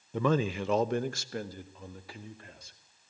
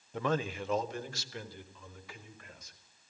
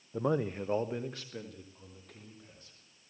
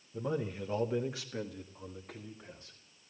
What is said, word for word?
The money had all been expended on the canoe passing.